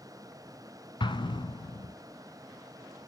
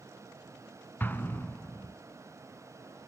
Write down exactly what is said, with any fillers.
(no speech)